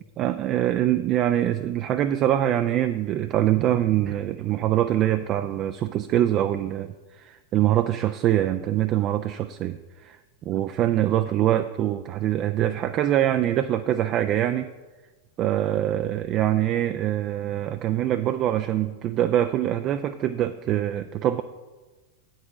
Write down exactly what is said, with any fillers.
آه، يعني الحاجات دي صراحة يعني ايه اتعلمتها من المحاضرات اللي هي بتاع السوفت سكيلز او ال- المهارات الشخصية، يعني تنمية المهارات الشخصية وفن إدارة الوقت وتحديد الأهداف، كذا يعني داخلة في كذا حاجة يعني. ف يعني ايه آه، أكمل لك برضو علشان تبدأ بقى كل أهدافك تبدأ ت- تطبق